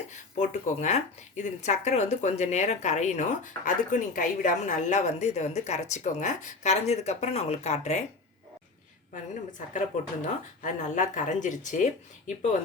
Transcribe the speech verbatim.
போட்டுக்கோங்க. இது சர்க்கரை வந்து கொஞ்சம் நேரம் கரையணும். அதுக்கும் நீங்கள் கைவிடாமல் நல்லா வந்து இதை வந்து கரைச்சிக்கோங்க. கரைஞ்சதுக்கப்புறம் நான் உங்களுக்கு காட்டுறேன். பாருங்கள், நம்ம சர்க்கரை போட்டிருந்தோம், அது நல்லா கரைஞ்சிருச்சு. இப்போ வந்து